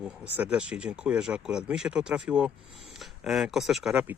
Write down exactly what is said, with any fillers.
serdecznie dziękuję, że akurat mi się to trafiło. Kosteczka Rapid